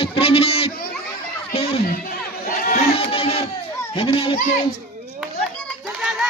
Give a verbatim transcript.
ಹದಿನಾಲ್ಕು